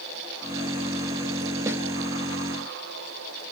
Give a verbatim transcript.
(no speech)